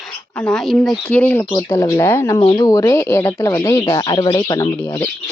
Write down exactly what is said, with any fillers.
ஆனால் இந்த கீரைகளை பொறுத்தளவில் நம்ம வந்து ஒரே இடத்துல வந்து இதை அறுவடை பண்ண முடியாது.